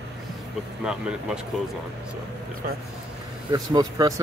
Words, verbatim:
with not much clothes on. So yeah. That's the most pressing.